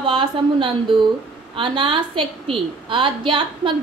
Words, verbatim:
వాసమునందు అనాసక్తి ఆధ్యాత్మ